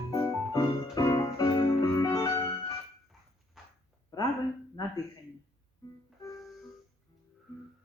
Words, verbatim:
Вправи на дихання.